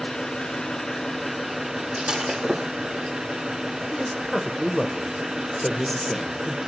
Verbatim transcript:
He is perfectly lovely, said Missus Sam.